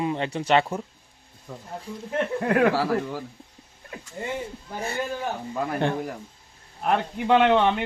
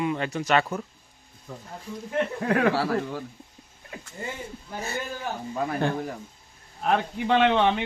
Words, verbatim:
একজন চাকর আর কি বানাবো আমি